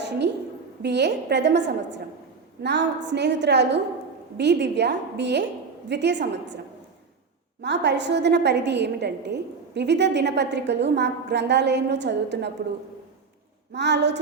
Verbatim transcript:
Varshini BA ప్రథమ సంవత్సరం. నా స్నేహితురాలు బి దివ్య బిఏ ద్వితీయ సంవత్సరం. మా పరిశోధన పరిధి ఏమిటంటే వివిధ దినపత్రికలు మా గ్రంథాలయంలో చదువుతున్నప్పుడు మా ఆలోచన